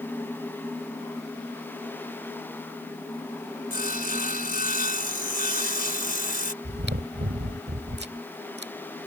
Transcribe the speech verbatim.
(no speech)